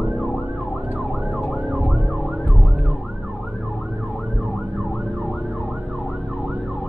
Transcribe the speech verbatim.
(no speech)